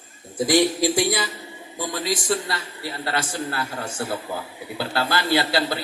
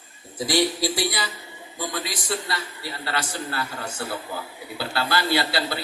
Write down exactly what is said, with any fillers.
Jadi intinya memenuhi sunnah di antara sunnah Rasulullah. Jadi pertama niatkan beribadah.